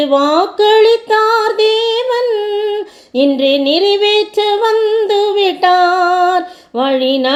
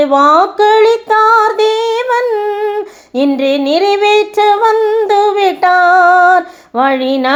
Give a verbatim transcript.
வாக்களித்தார் தேவன் இன்று நிறைவேற்ற வந்து விட்டார். வழி